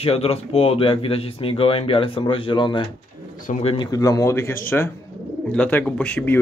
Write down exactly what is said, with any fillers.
Dzisiaj od rozpłodu, jak widać, jest mniej gołębi, ale są rozdzielone. Są w gojemniku dla młodych jeszcze. Dlatego, bo się biły.